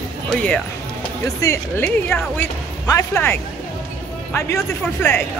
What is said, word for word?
Oh yeah, you see Leah with my flag, my beautiful flag.